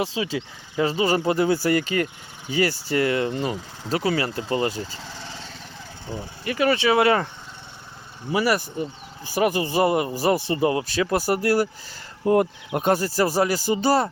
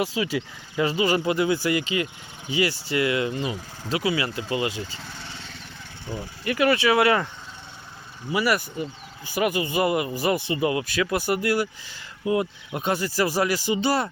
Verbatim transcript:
По суті, я ж должен подивитися, які є, ну, документи положити. От. І, коротше говоря, мене одразу в зал, в зал суда взагалі посадили. От. Оказується, в залі суда